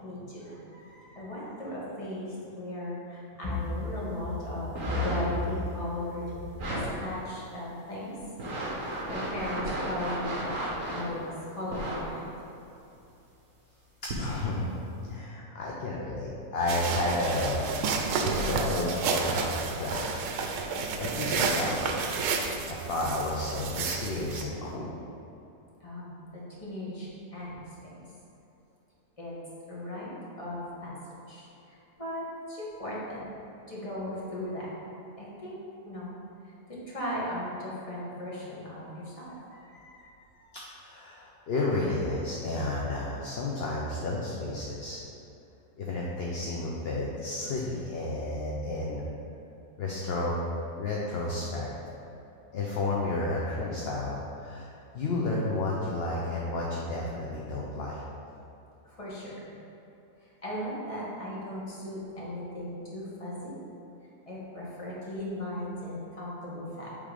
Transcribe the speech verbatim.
Me too. I went through a phase where I wrote a lot of brightly colored sketch uh, things. My parents told me I was colorblind. I can relate. I had a professor that I thought I was so mysterious and cool. Um, the teenage angst phase. It's a rite of passage, but it's important to go through that. I think, you know, to try on a different version of yourself. It really is, and uh, sometimes those faces, even if they seem a bit silly and in retro retrospect, inform your recurring style. You learn what you like and what you definitely don't like. For sure. I learned that I don't suit anything too fuzzy. I prefer clean lines and comfortable fabric.